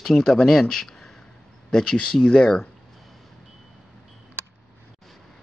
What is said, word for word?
sixteenth of an inch that you see there.